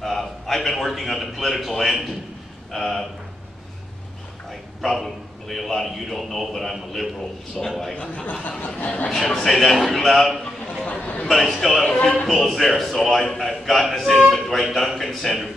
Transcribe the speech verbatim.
Uh, I've been working on the political end. Uh, I probably, a lot of you don't know, but I'm a liberal, so I, I shouldn't say that too loud. But I still have a few pulls there. So I, I've gotten us in with Dwight Duncan, Senator